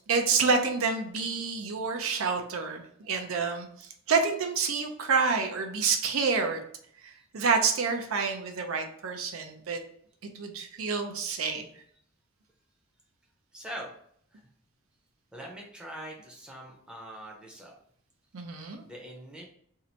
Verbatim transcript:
It's letting them be your shelter and um, letting them see you cry or be scared. That's terrifying with the right person, but it would feel safe. So, let me try to sum uh, this up. Hmm. The, ini-